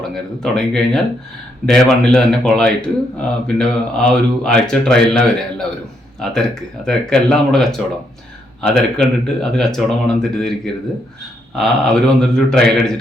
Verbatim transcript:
തുടങ്ങരുത്. തുടങ്ങിക്കഴിഞ്ഞാൽ ഡേ വണ്ണിൽ തന്നെ കൊളായിട്ട് പിന്നെ ആ ഒരു ആഴ്ച ട്രയലിനാണ് വരിക എല്ലാവരും. ആ തിരക്ക് ആ തിരക്കല്ല നമ്മുടെ കച്ചവടം. ആ തിരക്ക് കണ്ടിട്ട് അത് കച്ചവടമാണെന്ന് തെറ്റിദ്ധരിക്കരുത്. ആ അവർ വന്നിട്ടൊരു ട്രയൽ അടിച്ചിട്ട്